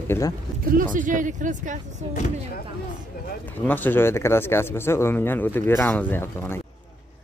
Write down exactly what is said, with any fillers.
Kelar. Tirnoqcha joyida kraskasi bo'lsa o'n million. Tirnoqcha joyida kraskasi bo'lsa o'n million o'tib beramiz deyapti mana.